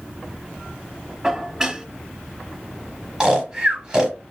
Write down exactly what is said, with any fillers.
(no speech)